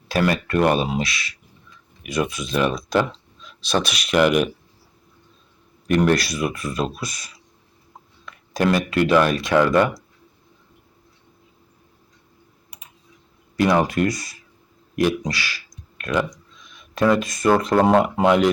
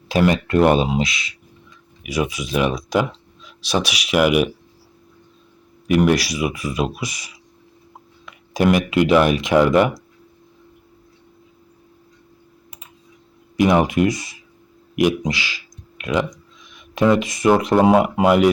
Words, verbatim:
temettü alınmış yüz otuz liralıkta. Satış karı bin beş yüz otuz dokuz. Temettü dahil karda bin altı yüz yetmiş lira. Temettüsüz ortalama maliyet